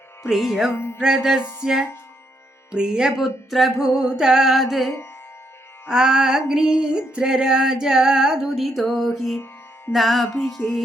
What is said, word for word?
പ്രിയവ്രതസ്യ പ്രിയപുത്രഭൂതാത് ആഗ്നീത്രരാജാദുദിതോ he നാഭിഃ